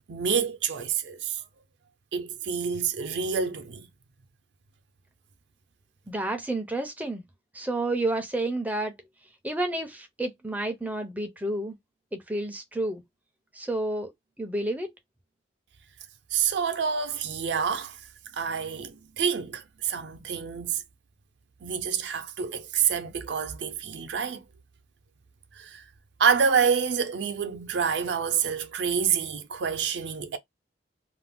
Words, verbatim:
make choices. It feels real to me. That's interesting. So you are saying that even if it might not be true, it feels true. So you believe it? Sort of, yeah. I think some things we just have to accept because they feel right. Otherwise, we would drive ourselves crazy questioning